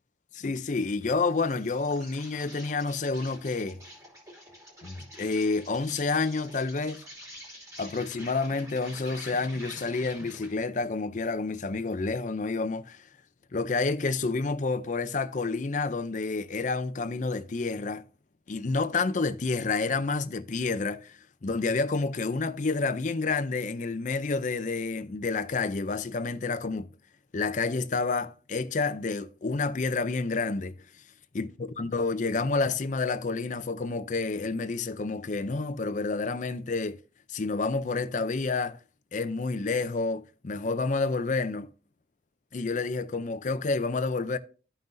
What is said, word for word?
Sí, sí, y yo, bueno, yo un niño, yo tenía, no sé, uno que eh, once años tal vez, aproximadamente once doce años, yo salía en bicicleta como quiera con mis amigos, lejos no íbamos. Lo que hay es que subimos por, por esa colina donde era un camino de tierra, y no tanto de tierra, era más de piedra, donde había como que una piedra bien grande en el medio de, de, de la calle. Básicamente era como la calle estaba hecha de una piedra bien grande. Y pues cuando llegamos a la cima de la colina fue como que él me dice como que no, pero verdaderamente si nos vamos por esta vía es muy lejos, mejor vamos a devolvernos. Y yo le dije como que ok, vamos a devolver.